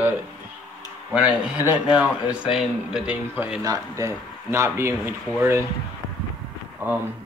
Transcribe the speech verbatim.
But when I hit it now, it's saying the gameplay not not being recorded. Um.